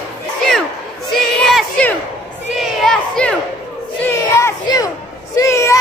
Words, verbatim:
C S U, C S U, C S U, C S U.